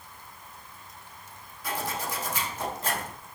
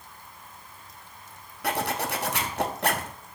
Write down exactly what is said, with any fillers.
(no speech)